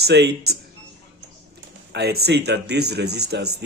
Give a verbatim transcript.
said, I had said that these resistors,